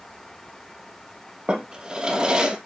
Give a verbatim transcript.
(no speech)